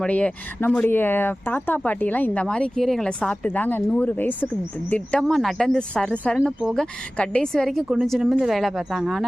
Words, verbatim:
நம்முடைய நம்முடைய தாத்தா பாட்டியெல்லாம் இந்த மாதிரி கீரைகளை சாப்பிட்டு தாங்க நூறு வயசுக்கு திட்டமாக நடந்து சரு சருன்னு போக கடைசி வரைக்கும் குனிஞ்சு நிமிர்ந்து வேலை பார்த்தாங்க. ஆனால்